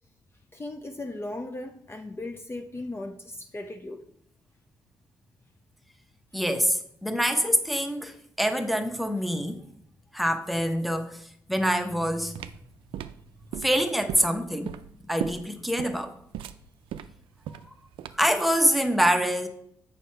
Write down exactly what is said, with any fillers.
Think is a long run and build safety, not just gratitude. Yes, the nicest thing ever done for me happened uh, when I was failing at something I deeply cared about. I was embarrassed,